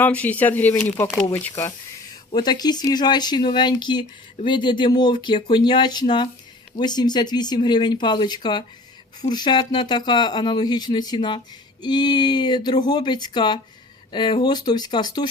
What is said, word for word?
Там шістдесят гривень упаковочка. Отакі свіжайші новенькі види димовки. Конячна, вісімдесят вісім гривень паличка. Фуршетна така аналогічна ціна. І Дрогобицька, Гостовська, сто